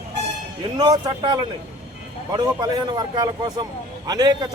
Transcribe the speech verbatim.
ఎన్నో చట్టాలని బడుగు బలహీన వర్గాల కోసం అనేక